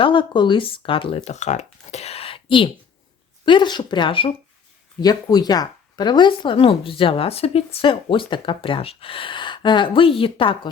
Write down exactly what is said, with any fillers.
читала колись Скарлетт О'Хара. І першу пряжу, яку я привезла, ну, взяла собі, це ось така пряжа. Ви її також